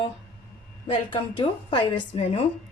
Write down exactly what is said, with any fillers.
Welcome to five S Menu.